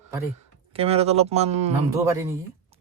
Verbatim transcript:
পাৰি কেমেৰাটো অলপমান নামটো পাৰি নেকি